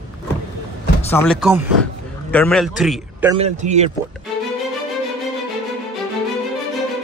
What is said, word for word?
अस्सलाम वालेकुम। Terminal three terminal three airport.